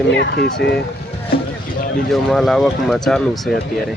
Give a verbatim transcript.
મેથી છે, બીજો માલ આવકમાં ચાલુ છે અત્યારે।